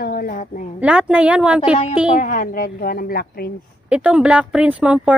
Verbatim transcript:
So, lahat na yan. Lahat na yan, one fifty. Ito lang yung four hundred, gawa ng Black Prince. Itong Black Prince, ma'am,